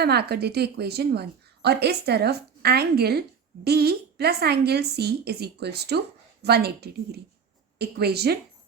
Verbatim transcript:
मैं कर देती हूँ इक्वेशन वन, और इस तरफ angle D plus angle C is equals to one eighty degree. Equation